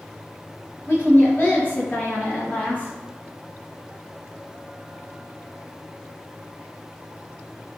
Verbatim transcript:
"We can yet live," said Diana at last.